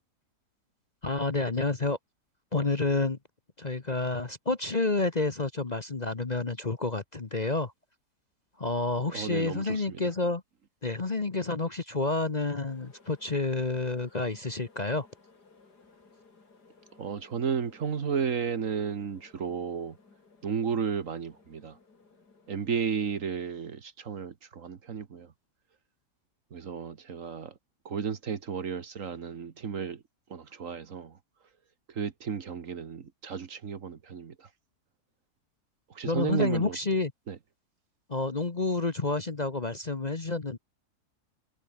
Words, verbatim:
아, 네, 안녕하세요. 오늘은 저희가 스포츠에 대해서 좀 말씀 나누면 좋을 것 같은데요. 어, 어, 네, 혹시 너무 좋습니다. 선생님께서, 네, 선생님께서는 혹시 좋아하는 스포츠가 있으실까요? 어, 저는 평소에는 주로 농구를 많이 봅니다. 엔비에이를 시청을 주로 하는 편이고요. 그래서 제가 골든 스테이트 워리어스라는 팀을 워낙 좋아해서 그 팀 경기는 자주 챙겨보는 편입니다. 혹시 그러면 선생님 선생님은 어, 혹시, 네, 어, 농구를 좋아하신다고 말씀을 해주셨는데,